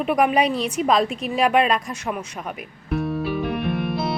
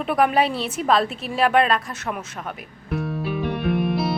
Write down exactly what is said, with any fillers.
ছোটো গামলায় নিয়েছি, বালতি কিনলে আবার রাখার সমস্যা হবে।